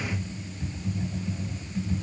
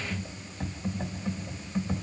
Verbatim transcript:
(no speech)